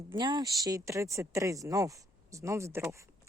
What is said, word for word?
Дня ще й тридцять три, знов, знов здоров.